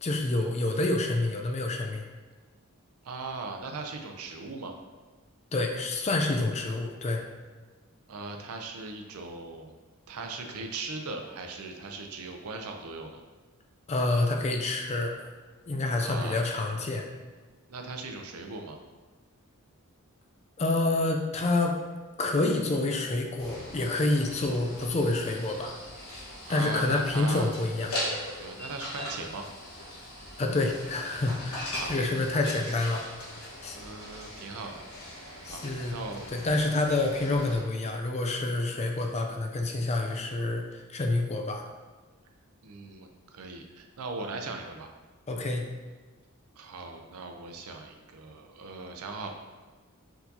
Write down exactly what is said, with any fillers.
就是有有的有生命，有的没有生命。啊，那它是一种植物吗？对，算是一种植物。对，呃，它是一种，它是可以吃的，还是它是只有观赏作用的？呃，它可以吃，应该还算比较啊，常见。那它是一种水果吗？呃，它可以作为水果，也可以做不作为水果吧，但是可啊，那能品种它，不一样。呃，那它是番茄吗？啊，对，这个是不是太简单了？嗯，挺好的。好，那是，我对，但是它的品种可能不一样。如果是水果的话，可能更倾向于是圣女果吧。嗯可以，那我来想一个吧。OK，好，那我想一个，呃，想好了。